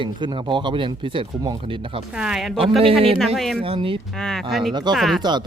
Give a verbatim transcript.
เก่งขึ้นนะครับเพราะว่าเขาไปเรียนพิเศษคุ้มมองคณิตนะครับใช่อันบนก็มีคณิตนะพ่อเอ็มอันนี้อ่าคณิตแล้วก็คณิตศาสตร์